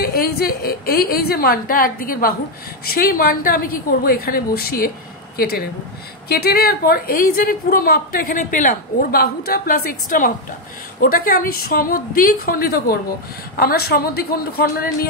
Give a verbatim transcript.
এই যে এই এই যে মানটা একদিকের বাহু, সেই মানটা আমি কি করব এখানে বসিয়ে কেটে নেব। কেটে নেওয়ার পর এই যে আমি পুরো মাপটা এখানে পেলাম, ওর বাহুটা প্লাস এক্সট্রা মাপটা, ওটাকে আমি সমদ্বিখণ্ডিত করব। আমরা সমদ্বিখণ্ডনের নিয়ম